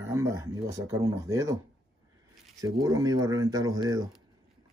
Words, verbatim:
Caramba, me iba a sacar unos dedos. Seguro me iba a reventar los dedos.